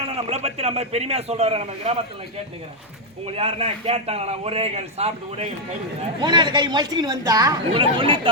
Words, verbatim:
நம்மளை பத்தி நம்ம பெருமையா சொல்றாரு. நம்ம கிராமத்துல கேட்டுக்கிறேன். உங்களுக்கு யாருன்னா கேட்டாங்க, ஒரே கை சாப்பிட்டு ஒரே கை மூணாவது கை மலிச்சுக்கின்னு வந்தா